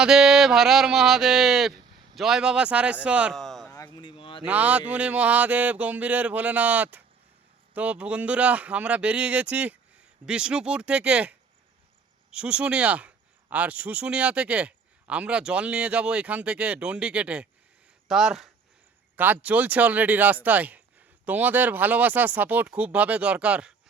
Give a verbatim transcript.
মহাদেব হরহর মহাদেব, জয় বাবা সারেশ্বর, নাথমুনি মহাদেব, গম্ভীরের ভোলেনাথ। তো বন্ধুরা, আমরা বেরিয়ে গেছি বিষ্ণুপুর থেকে শুশুনিয়া, আর শুশুনিয়া থেকে আমরা জল নিয়ে যাব এখান থেকে ডন্ডিকেটে। তার কাজ চলছে অলরেডি রাস্তায়। তোমাদের ভালোবাসার সাপোর্ট খুবভাবে দরকার।